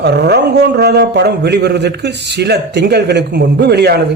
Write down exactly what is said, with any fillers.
ரங்கோன் ராதா படம் வெளிவருவதற்கு சில திங்கள்களுக்கு முன்பு வெளியானது.